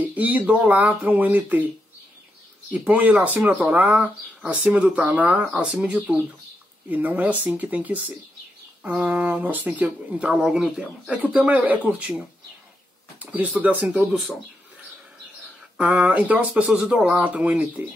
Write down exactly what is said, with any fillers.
idolatram o N T. E põe ele acima da Torá, acima do Taná, acima de tudo. E não é assim que tem que ser. Ah, nós temos que entrar logo no tema. É que o tema é, é curtinho. Por isso dessa introdução. Ah, então as pessoas idolatram o N T.